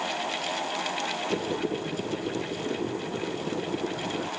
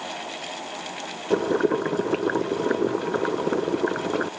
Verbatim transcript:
(no speech)